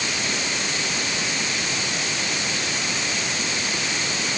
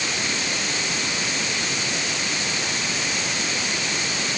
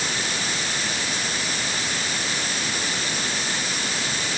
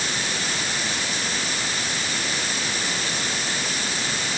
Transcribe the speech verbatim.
(no speech)